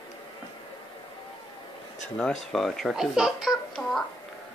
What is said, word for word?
It's a nice fire truck, isn't it?